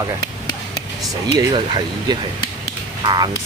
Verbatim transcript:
嘅，死嘅呢個係已經係硬。